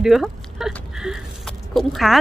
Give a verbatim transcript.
đứa cũng khá